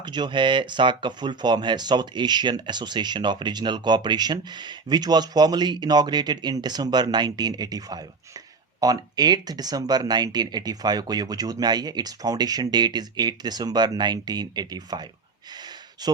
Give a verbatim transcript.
जो है सार्क का फुल फॉर्म है south Asian association of regional cooperation, which was formally inaugurated in December nineteen eighty five. On eighth December nineteen eighty five को ये वजूद में आई है। It's foundation date is eighth December nineteen eighty five. So